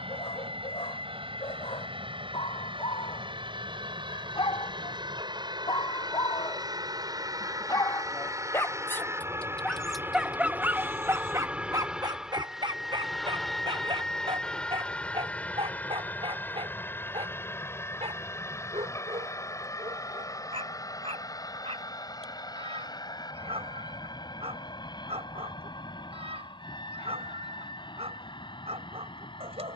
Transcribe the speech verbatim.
(no speech)